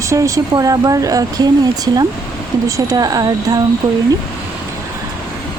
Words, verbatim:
সে এসে পরে আবার খেয়ে নিয়েছিলাম, কিন্তু সেটা আর ধারণ করিনি।